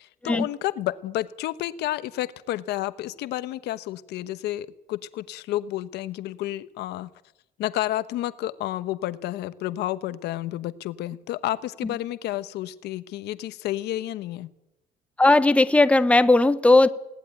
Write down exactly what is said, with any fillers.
तो हुँ। उनका ब बच्चों पे क्या इफ़ेक्ट पड़ता है? आप इसके बारे में क्या सोचती हैं? जैसे कुछ-कुछ लोग बोलते हैं कि बिल्कुल अ, नकारात्मक अ, वो पड़ता है, प्रभाव पड़ता है उन पे बच्चों पे। तो आप इसके बारे में क्या सोचती हैं कि ये चीज़ सही है या नहीं है? अ, जी देखिए, अगर मैं बोलूँ तो